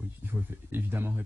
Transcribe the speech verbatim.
Il faut évidemment répondre.